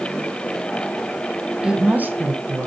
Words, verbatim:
It must be a boy.